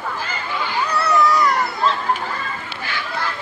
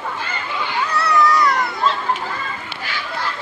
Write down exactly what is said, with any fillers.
(no speech)